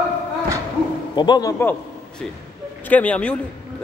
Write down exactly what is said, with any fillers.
Bom bal, normal. Sim. Mas quer a minha miúdo?